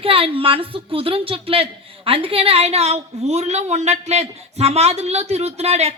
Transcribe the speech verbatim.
ఆయన మనసు కుదురించట్లేదు, అందుకని ఆయన ఊరిలో ఉండట్లేదు, సమాధుల్లో తిరుగుతున్నాడు.